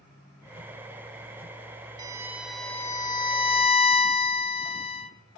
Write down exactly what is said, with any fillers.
(no speech)